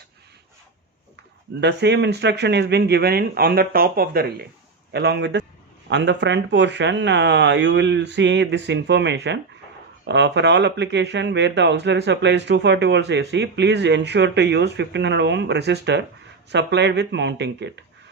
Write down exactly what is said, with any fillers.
The same instruction is been given in on the top of the relay along with the on the front portion. Uh, you will see this information. Uh, for all application where the auxiliary supply is two forty volts A C, please ensure to use fifteen hundred ohm resistor supplied with mounting kit.